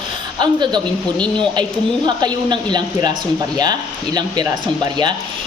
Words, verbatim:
Ang gagawin po ninyo ay kumuha kayo ng ilang pirasong barya, ilang pirasong barya,